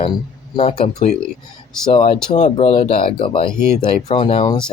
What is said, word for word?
not completely. So I told my brother that I go by he, they pronouns.